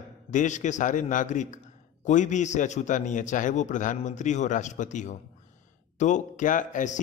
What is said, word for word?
देश के सारे नागरिक, कोई भी इससे अछूता नहीं है, चाहे वो प्रधानमंत्री हो, राष्ट्रपति हो। तो क्या ऐसी